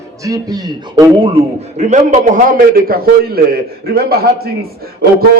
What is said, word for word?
G P Oulu, remember Mohamed Kahoile, remember Hattings Oko.